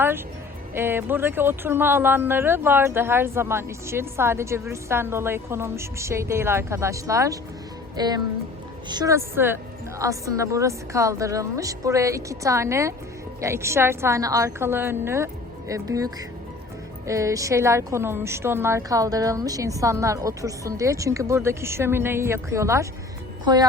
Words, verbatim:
E, buradaki oturma alanları vardı her zaman için. Sadece virüsten dolayı konulmuş bir şey değil arkadaşlar. E, şurası aslında burası kaldırılmış. Buraya iki tane ya ikişer tane arkalı önlü e, büyük e, şeyler konulmuştu. Onlar kaldırılmış insanlar otursun diye. Çünkü buradaki şömineyi yakıyorlar. Koyar